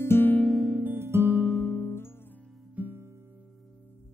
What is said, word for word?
(no speech)